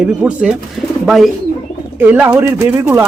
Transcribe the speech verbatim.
baby পড়ছে ভাই, এই লাহোরের বেবিগুলা